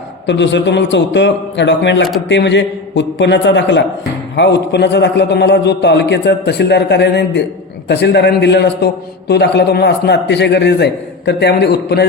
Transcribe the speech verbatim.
तर दुसरं तुम्हाला चौथं डॉक्युमेंट लागतं ते म्हणजे उत्पन्नाचा दाखला. हा उत्पन्नाचा दाखला तुम्हाला जो तालुक्याचा तहसीलदार कार्यालयाने तहसीलदारांनी दिलेला असतो तो दाखला तुम्हाला असणं अतिशय गरजेचं आहे. तर त्यामध्ये उत्पन्न